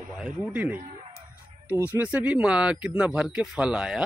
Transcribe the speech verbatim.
भाई रूट ही नहीं है, तो उसमें से भी कितना भर के फल आया।